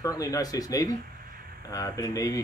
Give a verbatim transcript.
currently United States Navy. Uh, I've been in Navy